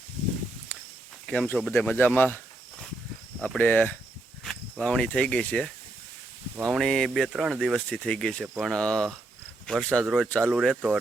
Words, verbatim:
કેમ છો બધે મજામાં? આપણે વાવણી થઈ ગઈ છે. વાવણી બે ત્રણ દિવસથી થઈ ગઈ છે, પણ વરસાદ રોજ ચાલુ રહેતો